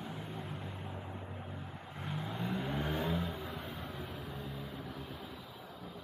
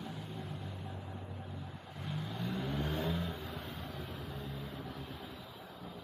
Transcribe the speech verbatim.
(no speech)